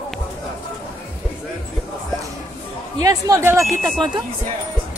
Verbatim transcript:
E esse modelo aqui tá quanto?